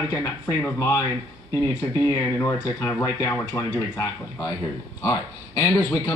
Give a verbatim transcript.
Again, that frame of mind you need to be in in order to kind of write down what you want to do exactly. I hear you. All right. Anders, we come